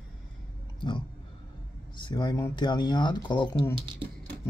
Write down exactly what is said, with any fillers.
Ó, você vai manter alinhado, coloca um,